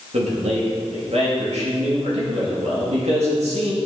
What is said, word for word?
But the late, late banker she knew particularly well because it seemed